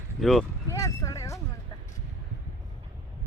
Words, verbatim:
જો